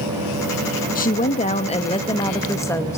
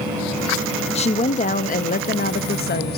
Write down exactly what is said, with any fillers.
She went down and let them out of the sight.